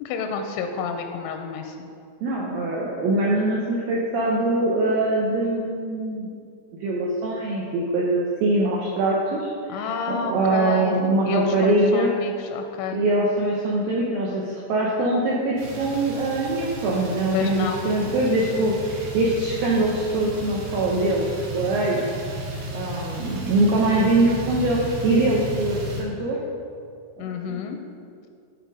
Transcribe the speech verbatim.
O que é que aconteceu com ela e com o Marilyn Manson? Não, eh, o Marilyn Manson foi acusado eh, de hum, violações e coisas assim, maus tratos, Ah, ok. a uma E eles como são rapariga, amigos, ok. e elas também são muito amigos, não sei se reparas, que ele não tem feito com a ninguém só, mas é Pois uma não. diferente coisa, este, estes escândalos todos, não só dele, do ex, ah, nunca mais vi nenhum com ele, e dele, o cantor, Uhum.